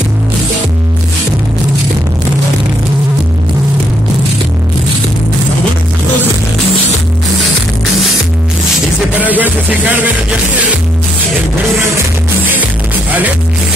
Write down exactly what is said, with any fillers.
Dice Paraguay, se carga el Perú, Alex.